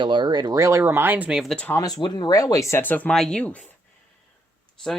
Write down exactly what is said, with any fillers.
It really reminds me of the Thomas Wooden Railway sets of my youth. So